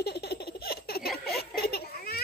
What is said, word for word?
(no speech)